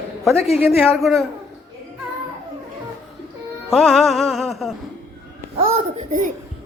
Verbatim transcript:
ਪਤਾ ਕੀ ਕਹਿੰਦੀ ਹਰਗੁਣ? ਹਾਂ ਹਾਂ ਹਾਂ ਹਾਂ ਹਾਂ